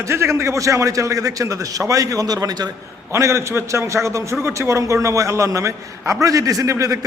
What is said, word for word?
যে যেখান থেকে বসে আমার এই চ্যানেলটাকে দেখছেন তাদের সবাইকে খন্দকার ফার্নিচারে অনেক অনেক শুভেচ্ছা এবং স্বাগতম। শুরু করছি পরম করুণাময় আল্লাহর নামে। আপনারা যে ড্রেসিং টেবিলটি দেখতে